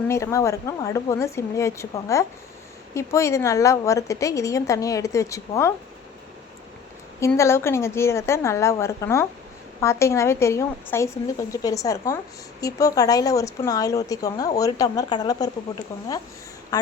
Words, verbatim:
பொன்னிறமாக வறுக்கணும். அடுப்பு வந்து சிம்லேயே வச்சுக்கோங்க. இப்போது இது நல்லா வறுத்துட்டு இதையும் தனியாக எடுத்து வச்சுக்குவோம். இந்த அளவுக்கு நீங்கள் ஜீரகத்தை நல்லா வறுக்கணும். பார்த்தீங்கன்னாவே தெரியும், சைஸ் வந்து கொஞ்சம் பெருசாக இருக்கும். இப்போது கடாயில் ஒரு ஸ்பூன் ஆயில் ஊற்றிக்கோங்க. ஒரு டம்ளர் கடலைப்பருப்பு போட்டுக்கோங்க.